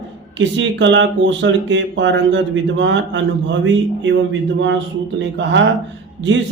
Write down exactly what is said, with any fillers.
किसी कला कौशल के पारंगत विद्वान, अनुभवी एवं विद्वान सूत ने कहा, जिस